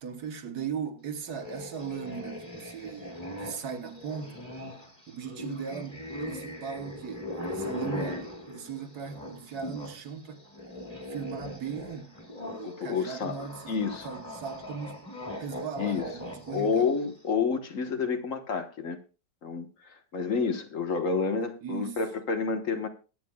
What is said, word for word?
Então fechou. Daí o, essa, essa lâmina que você que sai na ponta, o objetivo dela principal é o quê? Essa lâmina você usa para enfiar ela no chão para firmar bem o, o O cajado na sa- hora de você Isso, fazer o salto para não resvalar, né? Isso. Não escorregar. Ou, ou utiliza também como ataque, né? Então, mas bem isso, eu jogo a lâmina para Isso. me manter mais